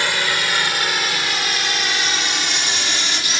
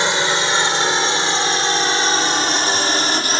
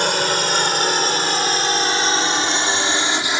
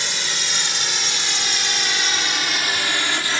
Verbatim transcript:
(no speech)